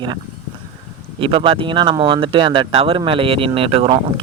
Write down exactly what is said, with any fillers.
இப்போ பார்த்தீங்கன்னா நம்ம வந்துட்டு அந்த டவர் மேலே ஏறி நின்றுட்டுருக்குறோம்.